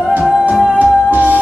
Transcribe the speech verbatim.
(no speech)